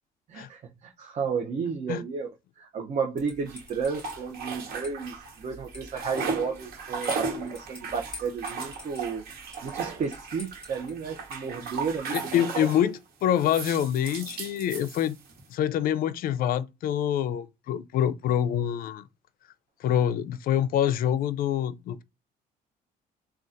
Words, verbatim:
A origem ali é alguma briga de trânsito onde dois dois motoristas raivosos com a combinação de bactérias muito muito específica ali, né, que morderam ali E e e muito provavelmente foi foi também motivado pelo por por por algum por foi um pós-jogo do do